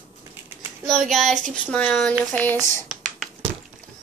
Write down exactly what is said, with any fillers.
Love you guys. Keep a smile on your face.